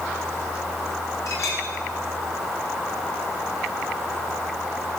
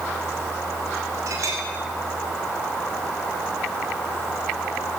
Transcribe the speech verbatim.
(no speech)